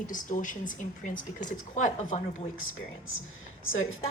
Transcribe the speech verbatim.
distortions, imprints, because it's quite a vulnerable experience. So if that